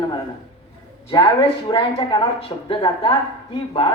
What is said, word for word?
मला ना ज्यावेळेस शिवरायांच्या कानावर शब्द जातात की बाळ